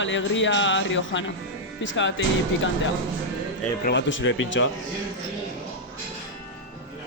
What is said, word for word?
Alegria riojana, pizkat pikantea. E, probatu zure pintxoa.